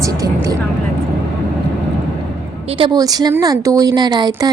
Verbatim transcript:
Chicken দিয়ে। এটা বলছিলাম না, দই না রায়তা